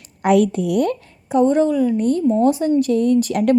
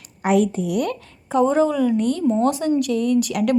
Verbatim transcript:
అయితే కౌరవులని మోసం చేయించి అంటే